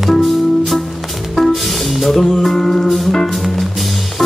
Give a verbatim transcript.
Another word